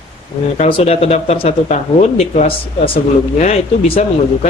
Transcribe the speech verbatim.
Nah, kalau sudah terdaftar satu tahun di kelas uh, sebelumnya itu bisa mengajukan